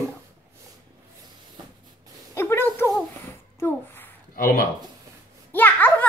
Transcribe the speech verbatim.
Ik bedoel tof. Tof. Allemaal? Ja, allemaal.